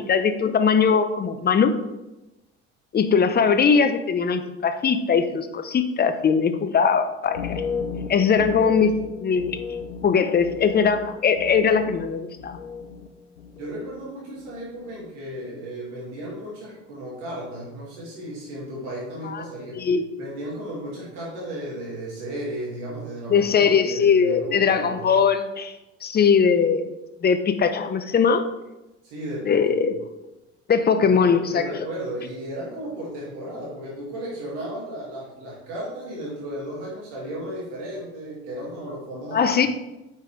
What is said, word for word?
de tu tamaño como mano, y tú las abrías y tenían ahí su casita y sus cositas, y él jugaba. Ay, esos eran como mis, mis juguetes, esa era, era la que más me gustaba. Yo recuerdo mucho esa época en que eh, vendían muchas como cartas, no sé si, si en tu país también Ah, pasaría, sí. vendían como muchas cartas de, de, de series, digamos, de De Dragon Ball, series, sí, de, de de, de Dragon Pokémon, Ball, sí, de, de Pikachu, ¿cómo se llama? sí, de Pokémon. De, de Pokémon, Sí, exacto. recuerdo, y eran como por temporada, porque tú coleccionabas la- las las cartas y dentro de dos años salía una diferente, que eran como los fondos Ah, sí, amarillos.